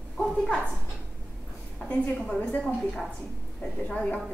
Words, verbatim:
Complicații. Atenție, când vorbesc de complicații, deja iau